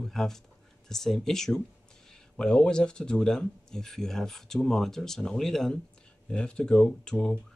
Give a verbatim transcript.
have the same issue, what I always have to do then, if you have two monitors, and only then, you have to go to